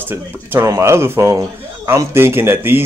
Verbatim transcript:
to turn on my other phone, I'm thinking that these